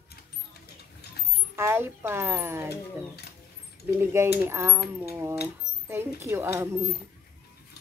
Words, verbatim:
iPad. Binigay ni Amo. Thank you, Amo.